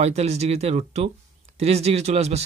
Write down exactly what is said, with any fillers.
পঁয়তাল্লিশ ডিগ্রিতে root two, তিরিশ ডিগ্রি চলে আসবে